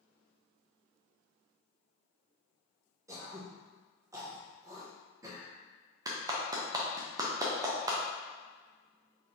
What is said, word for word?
(no speech)